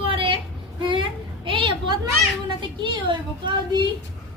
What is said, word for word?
করে হ্যাঁ এই বদনা হইব না তে কি হইব কাউ দি